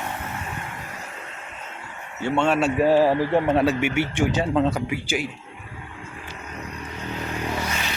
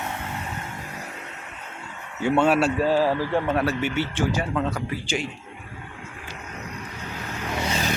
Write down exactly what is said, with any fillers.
Yung mga nag uh, ano diyan, mga nagbi-video diyan, mga ka-B J.